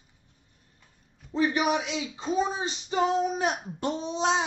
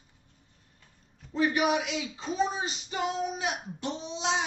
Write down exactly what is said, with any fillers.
We've got a Cornerstone Black.